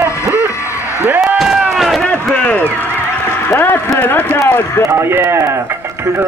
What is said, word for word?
Yeah, that's it. That's it. That's how it's done. Oh, yeah.